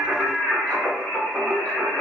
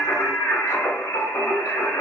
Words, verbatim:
(no speech)